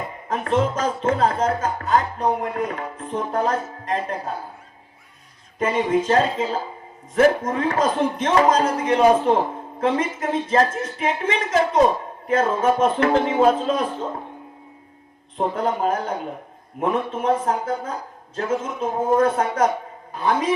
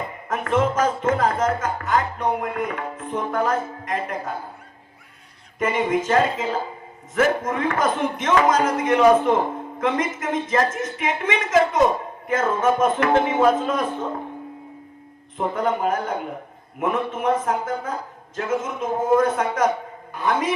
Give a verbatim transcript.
आणि जवळपास दोन हजार का आठ नऊ मध्ये स्वतःला अटॅक आला. त्याने विचार केला, जर पूर्वीपासून देव मानत गेलो असतो, कमीत कमी ज्याची स्टेटमेंट करतो त्या रोगापासून तर मी वाचलो असतो. स्वतःला म्हणायला लागलं. म्हणून तुम्हाला सांगतात ना, जगद्गुरु तुकोबा सांगतात, आम्ही